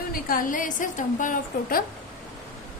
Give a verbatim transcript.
निकाल ले इसे टम्पर ऑफ टोटल